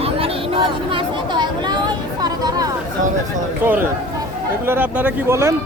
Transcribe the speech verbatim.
এগুলোর আপনারা কি বলেন?